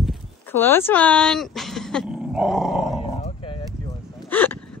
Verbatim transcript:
Close one. Okay, that's yours.